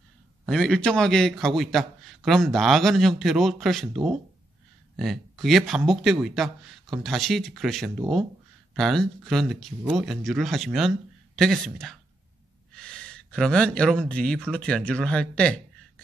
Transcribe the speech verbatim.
아니면 일정하게 가고 있다. 그럼 나아가는 형태로 크레션도. 네, 그게 반복되고 있다. 그럼 다시 디크레션도 라는 그런 느낌으로 연주를 하시면 되겠습니다. 그러면 여러분들이 플루트 연주를 할 때